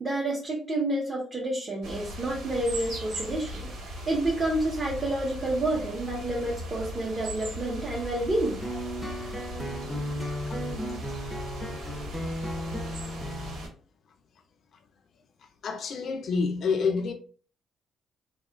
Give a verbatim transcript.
The restrictiveness of tradition is not merely a social issue. It becomes a psychological burden that limits personal development and well being. Absolutely, I agree